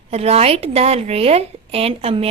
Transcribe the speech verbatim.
Write the real and imaginary